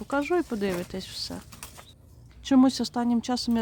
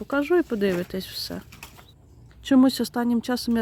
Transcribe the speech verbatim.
покажу і подивитесь все. Чомусь останнім часом я